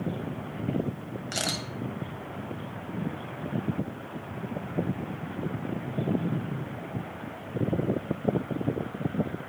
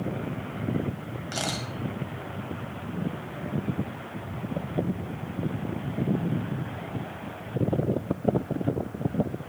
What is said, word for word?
(no speech)